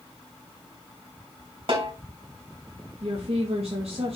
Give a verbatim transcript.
Your fevers are such